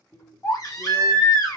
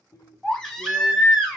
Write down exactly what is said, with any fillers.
Will